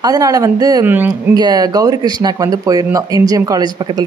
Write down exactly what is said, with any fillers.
அதனால் வந்து இங்கே கௌரி கிருஷ்ணாவுக்கு வந்து போயிருந்தோம். எம்ஜிஎம் காலேஜ் பக்கத்தில்